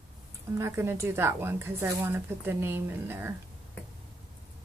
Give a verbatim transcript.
I'm not going to do that one because I want to put the name in there.